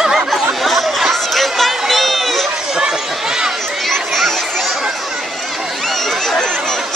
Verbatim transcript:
Excuse my knee.